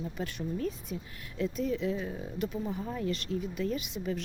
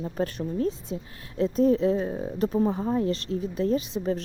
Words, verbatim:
на першому місці, ти допомагаєш і віддаєш себе вже